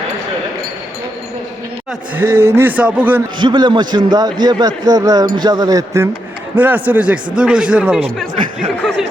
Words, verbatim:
Evet e, Nisa, bugün jübile maçında diyabetlerle mücadele ettin. Neler söyleyeceksin? Duygu düşüncelerini alalım.